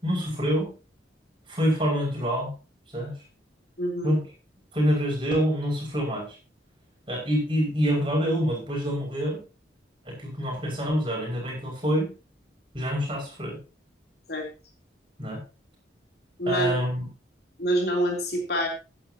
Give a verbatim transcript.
não sofreu, foi de forma natural, percebes? Uhum. Foi na vez dele, não sofreu mais. Uh, e, e, e a verdade é uma, depois de ele morrer, aquilo que nós pensávamos era, ainda bem que ele foi, já não está a sofrer. Certo. Não é? Mas, um, mas não antecipar